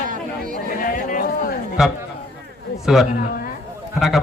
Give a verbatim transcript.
ครับส่วนคณะกรรม